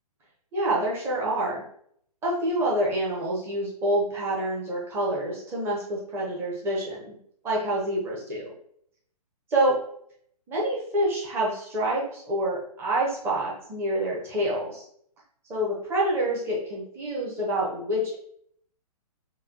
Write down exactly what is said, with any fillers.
Yeah, there sure are. A few other animals use bold patterns or colors to mess with predators' vision, like how zebras do. So, many fish have stripes or eye spots near their tails, so the predators get confused about which